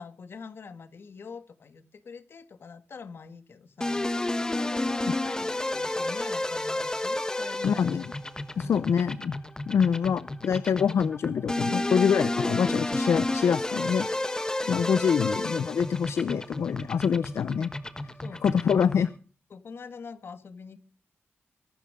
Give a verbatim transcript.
あ、ごじはんぐらいまでいいよとか言ってくれてとかだったらまあいいけどさ、ないとちょっと迷惑になるし、帰りまあね、たいし。そうね。うん、まあ、だいたいご飯の準備とかもごじぐらいからバチバチしだしだすからね。まあ、ごじには出てほしいねって思うよね。遊びに来たらね。そう子供がね。そう、この間なんか遊びに